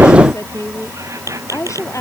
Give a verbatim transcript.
sa T V. I should